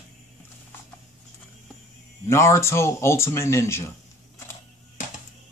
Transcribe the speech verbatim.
Naruto Ultimate Ninja.